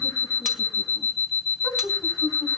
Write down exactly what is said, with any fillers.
(no speech)